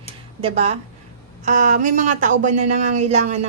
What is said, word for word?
'Di ba? Uh, may mga tao ba na nangangailangan